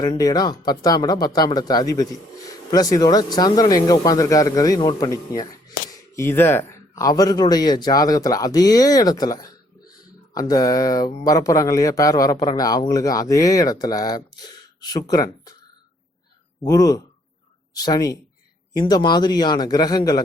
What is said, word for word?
ரெண்டு இடம் பத்தாம் இடம் பத்தாம் இடத்து அதிபதி ப்ளஸ் இதோட சந்திரன் எங்கே உட்காந்துருக்காருங்கிறதையும் நோட் பண்ணிக்கோங்க. இதை அவர்களுடைய ஜாதகத்தில் அதே இடத்துல அந்த வரப்போகிறாங்க இல்லையா, பேர் வரப்போகிறாங்களே, அவங்களுக்கு அதே இடத்துல சுக்கிரன், குரு, சனி இந்த மாதிரியான கிரகங்கள்